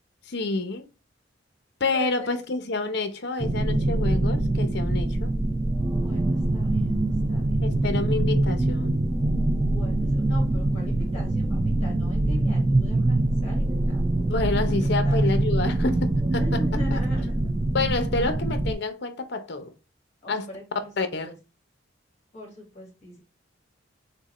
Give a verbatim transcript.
Sí, pero pues que sea un hecho, esa noche de juegos, que sea un hecho. Bueno, está bien, está bien. Espero mi invitación. Bueno, eso- no, pero ¿cuál invitación, mamita? No venga y me ayude a organizar y venga, Bueno, así sea para irle a dale. ayudar. Bueno, espero que me tenga en cuenta para todo. Hasta Hombre, por para supuesto, por supuestísimo.